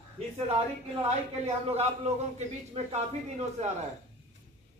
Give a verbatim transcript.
हिस्सेदारी की लड़ाई के लिए हम लोग आप लोगों के बीच में काफी दिनों से आ रहे हैं।